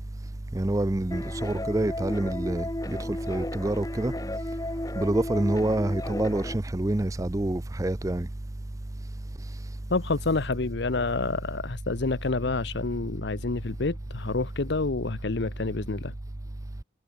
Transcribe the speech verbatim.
يعني هو من صغره كده يتعلم يدخل في التجارة وكده، بالاضافة لان هو هيطلع له قرشين حلوين هيساعدوه في حياته يعني. طب خلصانة يا حبيبي، انا هستأذنك انا بقى عشان عايزيني في البيت، هروح كده وهكلمك تاني بإذن الله.